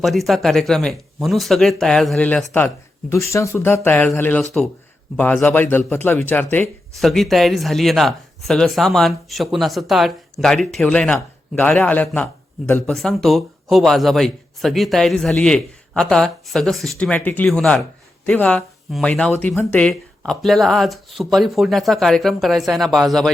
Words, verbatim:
परीचा कार्यक्रम आहे म्हणून सगळे तयार झालेले असतात. दुष्यंत सुद्धा तयार झालेला असतो. बाळाबाई दलपतला विचारते, सगळी तयारी झाली आहे ना? सगळं सामान शकुनाचं ताट गाडीत ठेवलंय ना? गाड्या आल्यात ना? दलपत सांगतो, हो बाळाबाई, सगळी तयारी झाली आहे. आता सगळं सिस्टमॅटिकली होणार. तेव्हा मैनावती म्हणते, आपल्याला आज सुपारी फोडण्याचा कार्यक्रम करायचा आहे ना बाळाबाई?